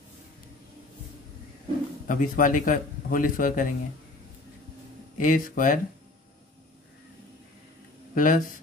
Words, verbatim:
अब इस वाले का होल स्क्वायर करेंगे, ए स्क्वायर प्लस